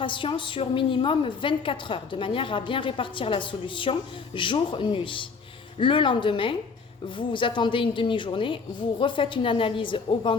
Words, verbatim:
sur minimum vingt-quatre heures, de manière à bien répartir la solution jour-nuit. Le lendemain, vous attendez une demi-journée, vous refaites une analyse au banc